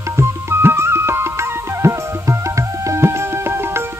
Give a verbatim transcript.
(no speech)